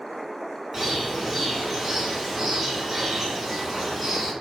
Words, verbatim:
(no speech)